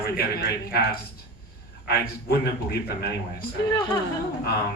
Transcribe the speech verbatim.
would get a great cast. I just wouldn't have believed them anyway. So, um,